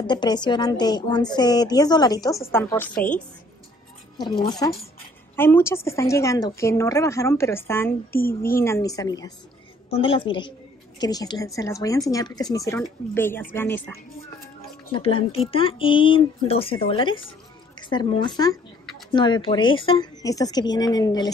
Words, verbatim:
De precio eran de once, diez dolaritos, están por seis. Hermosas. Hay muchas que están llegando, que no rebajaron, pero están divinas, mis amigas. ¿Dónde las miré? Que dije, se las voy a enseñar porque se me hicieron bellas. Vean esa. La plantita en doce dólares. Está hermosa. nueve por esa. Estas que vienen en el